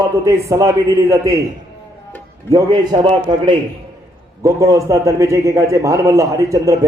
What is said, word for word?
होते सलामी दिली जाते. योगेश आबा काकडे गोकुळ वस्ताद तालमीचे एकेकाचे महान मल्ल हरिश्चंद्र